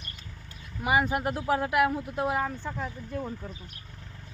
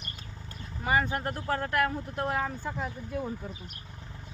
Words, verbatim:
माणसांचा दुपारचा टाइम होतो तर आम्ही सकाळचं जेवण करतो.